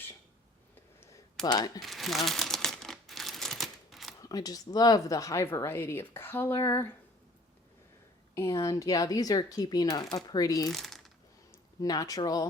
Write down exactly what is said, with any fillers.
But, well, I just love the high variety of color. And yeah, these are keeping a, a pretty natural